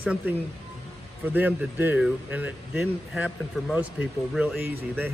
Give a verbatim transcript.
something for them to do, and it didn't happen for most people real easy. They